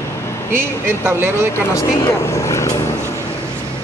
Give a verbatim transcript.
y en tablero de canastilla.